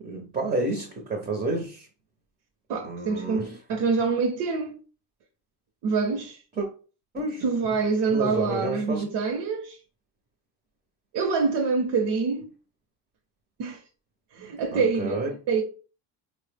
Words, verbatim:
Pá, é isso que eu quero fazer. Pá, temos que arranjar um meio termo. Vamos. Pois, tu vais andar lá nas fácil. montanhas. Eu ando também um bocadinho. Até okay. ir. Até ir.